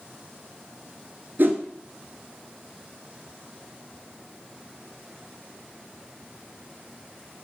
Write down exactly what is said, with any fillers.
(no speech)